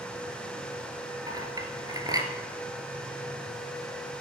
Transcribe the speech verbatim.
(no speech)